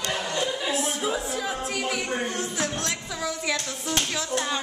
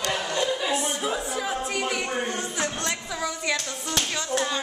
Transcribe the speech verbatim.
Sucio T V exclusive. Lexa Rosie at the Sucio Tower.